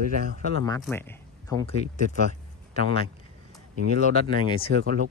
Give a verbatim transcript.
Lưới rao rất là mát mẻ, không khí tuyệt vời, trong lành. Những cái lô đất này ngày xưa có lúc